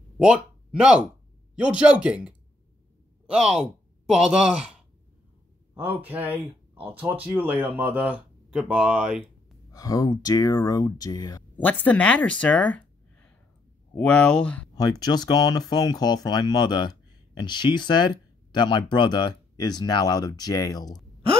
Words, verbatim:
What? No! You're joking! Oh, bother! Okay, I'll talk to you later, Mother. Goodbye. Oh dear, oh dear. What's the matter, sir? Well, I've just got on a phone call from my mother, and she said that my brother is now out of jail.